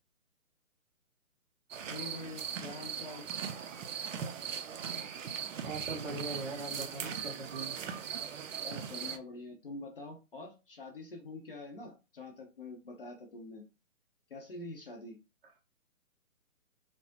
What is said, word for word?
हाँ सब बढ़िया यार, आप बताओ क्या कर रहे हो। बस बढ़िया बढ़िया, तुम बताओ। और शादी से घूम के आए ना, जहाँ तक मैं बताया था तुमने। कैसे गई शादी?